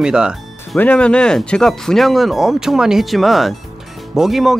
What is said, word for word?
입니다. 왜냐면은 제가 분양은 엄청 많이 했지만 먹이먹이